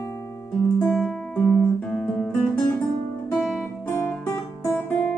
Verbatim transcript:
(no speech)